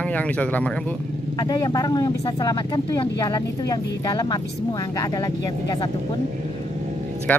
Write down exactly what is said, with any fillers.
Yang bisa selamatkan, Bu? Ada yang barang yang bisa selamatkan tuh yang di jalan itu, yang di dalam habis semua, nggak ada lagi yang tinggal satu pun. Sekarang